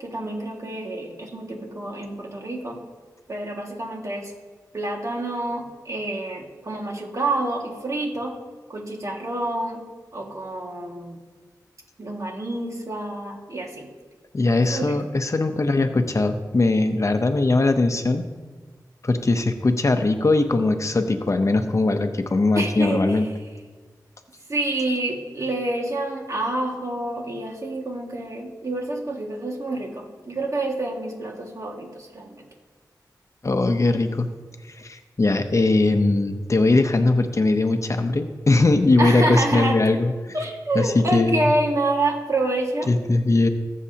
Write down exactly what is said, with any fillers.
que también creo que es muy típico en Puerto Rico, pero básicamente es plátano eh, como machucado y frito con chicharrón o con longaniza y así. Ya, eso, eso nunca lo había escuchado. Me, la verdad me llama la atención porque se escucha rico y como exótico, al menos como lo que comemos aquí normalmente. Sí, le echan ajo y así como que diversas cositas, es muy rico. Yo creo que es de mis platos favoritos realmente. Oh, qué rico. Ya, em, te voy dejando porque me dio mucha hambre y voy a ir a cocinarme algo. Así que Ok, nada, que provecho. estés bien.